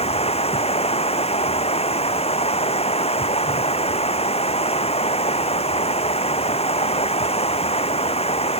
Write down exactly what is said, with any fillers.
(no speech)